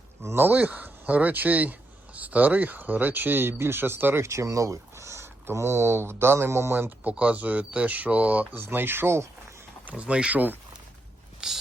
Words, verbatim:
нових речей, старих речей, більше старих, ніж нових. Тому в даний момент показую те, що знайшов. Знайшов